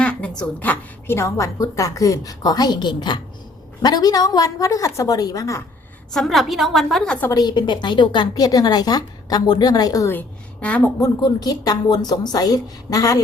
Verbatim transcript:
ห้าหนึ่งศูนย์ค่ะพี่น้องวันพุธกลางคืนขอให้เก่งๆค่ะมาดูพี่น้องวันพฤหัสบดีบ้างค่ะสำหรับพี่น้องวันพฤหัสบดีเป็นแบบไหนดูกันเครียดเรื่องอะไรคะกังวลเรื่องอะไรเอ่ยนะหมกมุ่นคุ้นคิดกังวลสงสัยนะคะ